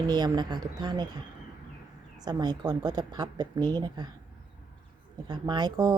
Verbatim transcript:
เนียมนะคะทุกท่านเลยค่ะสมัยก่อนก็จะพับแบบนี้นะคะนะคะไม้ก็